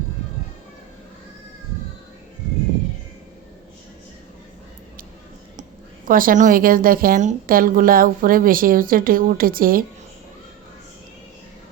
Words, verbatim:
কষানো হয়ে গেছে, দেখেন তেলগুলা উপরে বেশি উঠেছে।